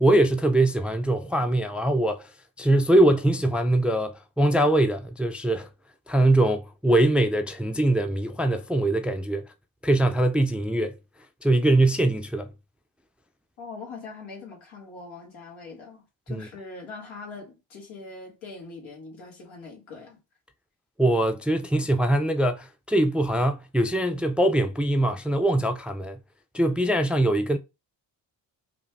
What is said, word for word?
我也是特别喜欢这种画面，然后我其实，所以我挺喜欢那个汪家卫的，就是他那种唯美的、沉静的、迷幻的氛围的感觉，配上他的背景音乐，就一个人就陷进去了。哦，我们好像还没怎么看过王家卫的，就嗯，是那他的这些电影里边，你比较喜欢哪一个呀？我其实挺喜欢他那个这一部，好像有些人就褒贬不一嘛，是那《旺角卡门》，就 B 站上有一个